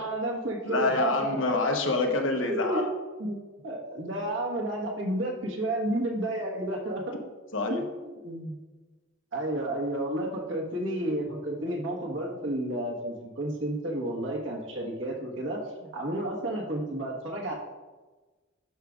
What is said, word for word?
نفسك لا يا عم معاش ولا كان اللي يزعل. لا يا عم انا عايز اجبرك شويه. مين اللي مضايقك ده؟ صحيح. ايوه ايوه والله فكرتني فكرتني بموقف برضه في ال في في الكول سنتر. والله كان في شركات وكده. عاملين اصلا انا كنت بتفرج